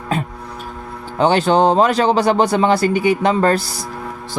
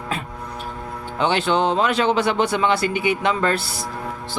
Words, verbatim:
Okay, so muna siya ko pasabot sa mga syndicate numbers. So